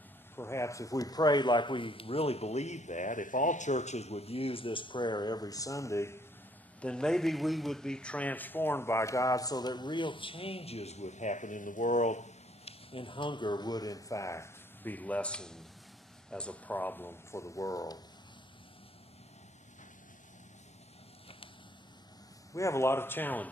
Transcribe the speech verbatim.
Perhaps if we prayed like we really believe that, if all churches would use this prayer every Sunday, then maybe we would be transformed by God so that real changes would happen in the world and hunger would in fact be lessened as a problem for the world. We have a lot of challenges